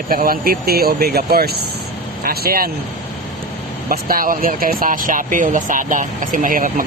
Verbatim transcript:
At saka one fifty Omega Force. Kasya yan. Basta order kayo sa Shopee o Lazada kasi mahirap mag